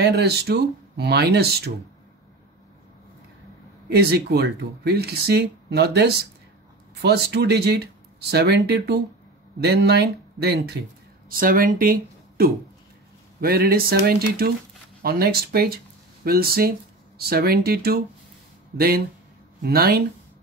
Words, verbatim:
ten raised to minus two is equal to, we will see now this first two digit seventy-two, then nine, then three, seventy-two. Where it is seventy-two? On next page we'll see seventy-two, then nine,